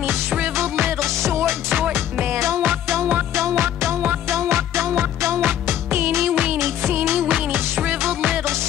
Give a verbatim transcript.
shriveled little short, short man. Don't want, don't want, don't want, don't want, don't want, don't want, don't want. Eeny weeny, teeny weeny, shriveled little